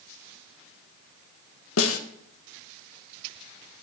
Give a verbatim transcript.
(no speech)